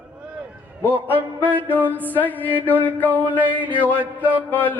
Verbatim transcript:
محمد سيد الكونين والثقلين